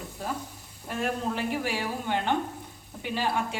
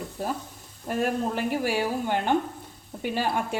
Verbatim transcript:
കൊടുക്കുക. അത് മുള്ളങ്കി വേവും വേണം, പിന്നെ അത്യാവശ്യം